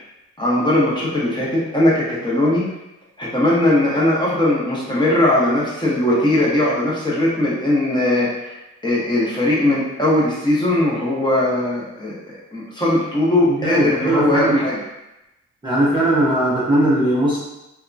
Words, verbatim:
على مدار الماتشات اللي فاتت أنا ككتالوني هاتمنى إن أنا أفضل مستمر على نفس الوتيرة دي وعلى نفس الريتم، لإن الفريق من أول السيزون وهو صلب طوله قادر إن هو يعمل حاجة. يعني فعلا أنا بتمنى لريموس